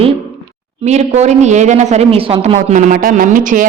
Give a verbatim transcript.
మీరు కోరింది ఏదైనా సరే మీ సొంతం అవుతుందన్నమాట. నమ్మి చేయాలి